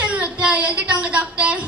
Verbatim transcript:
எழுதிட்டாங்க doctor.